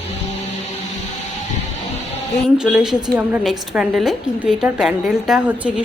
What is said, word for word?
এই চলে এসেছি আমরা নেক্সট প্যান্ডেলে, কিন্তু এটার প্যান্ডেলটা হচ্ছে কি